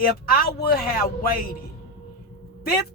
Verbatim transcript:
if I would have waited fifty